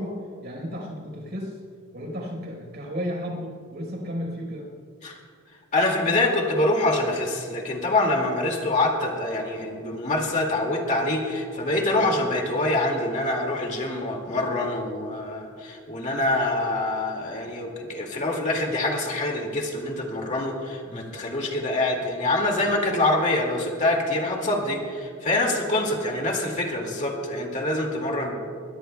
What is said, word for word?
يعني انت عشان كنت تخس ولا انت عشان كهوايه حبه ولسه مكمل فيه كده؟ انا في البدايه كنت بروح عشان اخس، لكن طبعا لما مارسته وقعدت يعني بممارسه اتعودت عليه، فبقيت اروح عشان بقت هوايه عندي ان انا اروح الجيم واتمرن و... وان انا يعني في الاول وفي الاخر دي حاجه صحيه للجسم ان انت تمرنه، ما تخلوش كده قاعد، يعني عامله زي ما كانت العربيه لو سبتها كتير هتصدي، فهي نفس الكونسبت يعني نفس الفكره بالظبط، يعني انت لازم تمرن